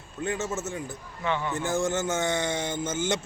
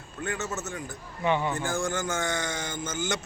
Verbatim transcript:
പുള്ളിയുടെ പടത്തിലുണ്ട്. പിന്നെ അതുപോലെ നല്ല